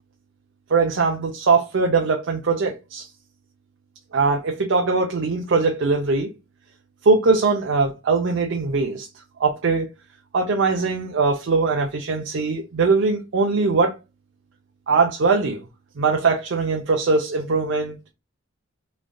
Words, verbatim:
For example, software development projects. And if we talk about lean project delivery, focus on uh, eliminating waste, opti- optimizing uh, flow and efficiency, delivering only what adds value, manufacturing and process improvement,